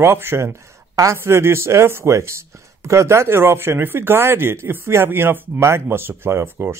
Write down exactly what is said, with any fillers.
eruption after these earthquakes, because that eruption, if we guide it, if we have enough magma supply, of course,